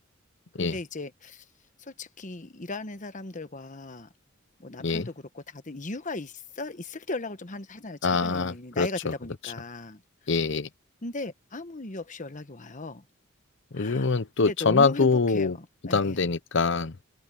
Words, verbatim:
근데 예. 이제 솔직히 일하는 사람들과 뭐 예. 남편도 그렇고 다들 이유가 있어 있을 때 연락을 좀 한 하잖아요, 아 최근에는 나이가 그렇죠, 들다 그렇죠. 보니까. 예예. 근데 아무 이유 없이 연락이 와요. 요즘은 또 근데 너무 전화도 행복해요. 예예. 부담되니깐